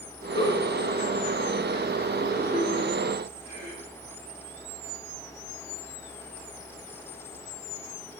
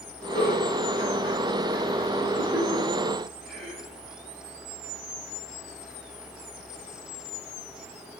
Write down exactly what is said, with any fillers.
(no speech)